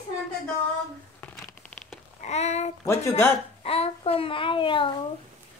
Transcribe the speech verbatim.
Santa dog. Uh, what you got? A camaro.